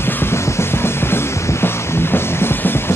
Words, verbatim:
(no speech)